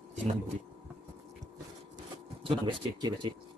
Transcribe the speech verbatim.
Tingnan mo. So, ng West J, J, West J.